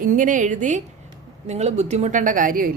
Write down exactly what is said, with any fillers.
ഇങ്ങനെ എഴുതി നിങ്ങൾ ബുദ്ധിമുട്ടേണ്ട കാര്യമില്ല.